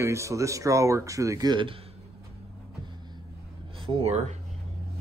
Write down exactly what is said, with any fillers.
So this straw works really good for